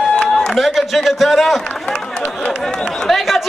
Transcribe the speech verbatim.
Mega Gigatana. Mega